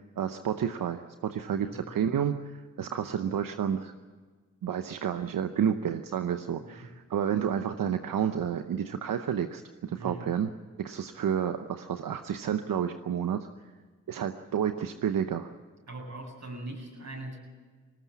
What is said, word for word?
Äh, Spotify. Spotify gibt's ja Premium. Es kostet in Deutschland, weiß ich gar nicht, äh, genug Geld, sagen wir es so. Aber wenn du einfach deinen Account äh, in die Türkei verlegst mit dem Mhm. V P N, kriegst du es für was was achtzig Cent, glaube ich, pro Monat. Ist halt deutlich billiger. Aber brauchst du dann nicht eine